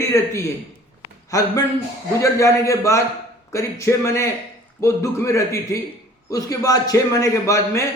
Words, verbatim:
रहती है। हस्बैंड गुजर जाने के बाद करीब छः महीने वो दुख में रहती थी। उसके बाद छः महीने के बाद में